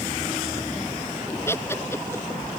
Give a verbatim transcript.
(no speech)